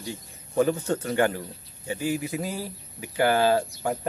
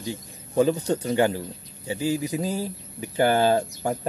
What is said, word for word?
di Pulau Besut, Terengganu. Jadi di sini dekat pantai